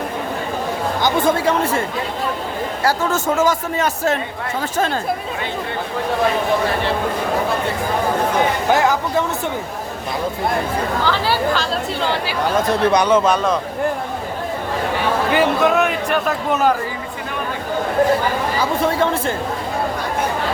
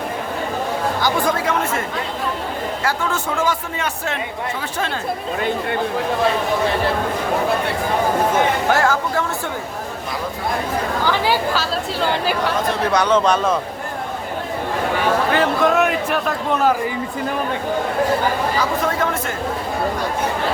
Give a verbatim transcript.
আপু ছবি কেমন হয়েছে? এতটা ছোট বাচ্চা নিয়ে আসছেন, সমস্যা হয় না ভাই? আপু কেমন হচ্ছে? অনেক ভালো ছিল, অনেক ভালো ছবি, ভালো ভালো। প্রেম করার ইচ্ছা থাকবো না। আপু ছবি কেমন হচ্ছে?